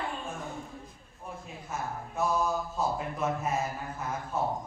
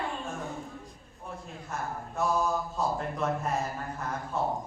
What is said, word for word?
โอเคค่ะก็ขอเป็นตัวแทนนะคะของ